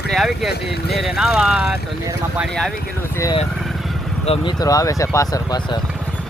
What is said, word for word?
આપણે આવી ગયા છીએ નેરે નાવા, તો નેરમાં પાણી આવી ગયેલું છે. તો મિત્રો આવે છે પાછળ પાછળ.